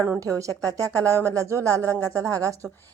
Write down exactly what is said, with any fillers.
आणून ठेवू शकता. त्या कलाव्यामधला जो लाल रंगाचा धागा असतो